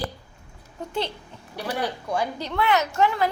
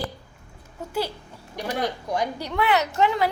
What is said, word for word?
Putih. Di mana? Kuan di mah kuan